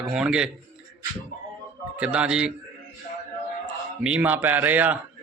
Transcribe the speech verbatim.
ਹੋਣਗੇ। ਕਿੱਦਾਂ ਜੀ, ਮੀਂਹ ਮਾਂ ਪੈ ਰਹੇ ਆ।